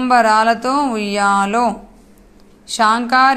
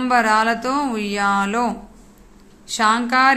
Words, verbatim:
సంబరాలతో ఉయ్యాలో శాంకారి